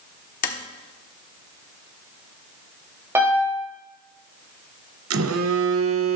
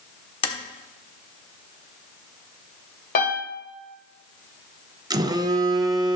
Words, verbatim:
(no speech)